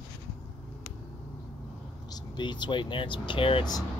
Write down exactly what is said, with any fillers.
Some beets waiting there and some carrots.